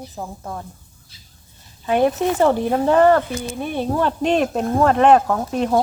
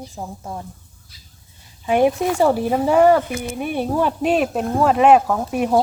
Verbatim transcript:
สองตอนให้ เอฟ ซี โชคดีนำเด้อปีนี้งวดนี้เป็นงวดแรกของปีหก